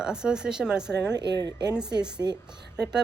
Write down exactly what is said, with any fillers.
association മത്സരങ്ങൾ ഏഴ്, N C C, republic